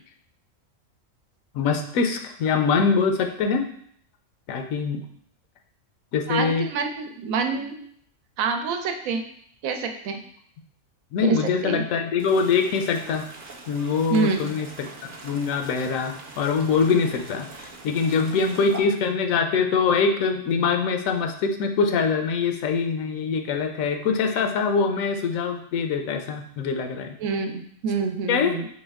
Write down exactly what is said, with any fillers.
मस्तिष्क या मन बोल सकते हैं, क्या कि जैसे। हाँ लेकिन मन, मन, हाँ बोल सकते हैं, कह सकते हैं, नहीं, कह मुझे ऐसा सकते हैं। लगता है, देखो वो देख नहीं सकता, वो हम्म। सुन नहीं सकता, गूंगा बहरा, और वो बोल भी नहीं सकता। लेकिन जब भी हम कोई चीज करने जाते हैं तो एक दिमाग में ऐसा, मस्तिष्क में कुछ आ जाता है, नहीं ये सही है, ये ये गलत है, कुछ ऐसा सा वो हमें सुझाव दे देता है, ऐसा मुझे लग रहा है। हम्म। हम्म। क्या हम्म। है? हम्म।